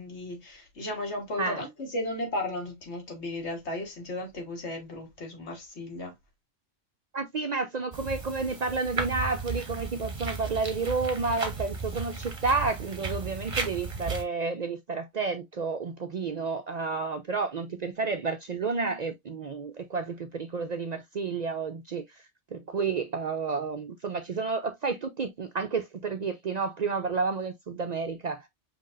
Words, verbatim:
quindi diciamo c'è un po' Ah, anche se non ne parlano tutti molto bene in realtà, io ho sentito tante cose brutte su Marsiglia. ah sì, ma sono come, come ne parlano di Napoli, come ti possono parlare di Roma, nel senso sono città dove ovviamente devi stare, devi stare attento un pochino, ah, però non ti pensare Barcellona è, mm, è quasi più pericolosa di Marsiglia oggi, per cui ah, insomma ci sono, sai, tutti, anche s- per dirti, no, prima parlavamo del Sud America.